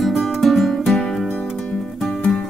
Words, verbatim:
(no speech)